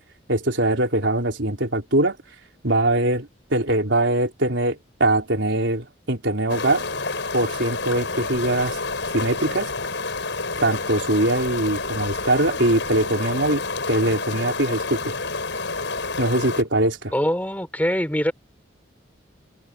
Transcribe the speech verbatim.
Esto se va a ver reflejado en la siguiente factura. Va a haber, tel- eh, va a haber tener, a tener internet hogar por ciento veinte gigas simétricas, tanto subida y como descarga, y telefonía móvil, telefonía fija, disculpe. No sé si te parezca. Oh, ok, mira.